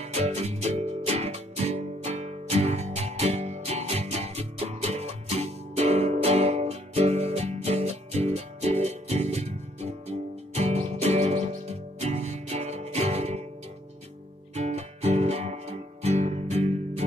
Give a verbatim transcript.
(no speech)